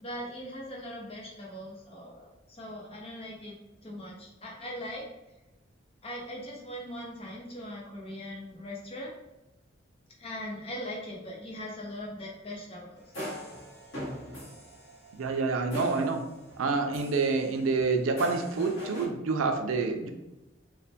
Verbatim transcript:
but it has a lot of vegetables, uh, so I don't like it too much. I, I like I, I just went one time to a Korean restaurant and I like it, but it has a lot of the vegetables. Yeah, yeah, I know, I know. Uh, in the in the Japanese food too, you have the